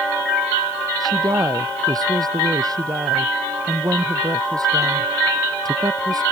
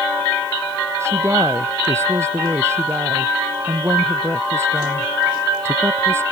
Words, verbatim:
She died, this was the way she died, and when her breath was gone, took up her